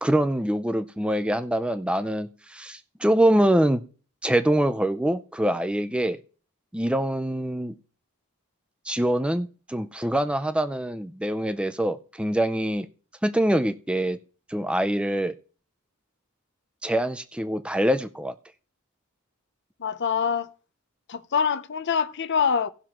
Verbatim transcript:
그런 요구를 부모에게 한다면 나는 조금은 제동을 걸고 그 아이에게 이런 지원은 좀 불가능하다는 내용에 대해서 굉장히 설득력 있게 좀 아이를 제한시키고 달래줄 것 같아. 맞아. 적절한 통제가 필요하고